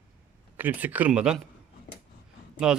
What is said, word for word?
klipsi kırmadan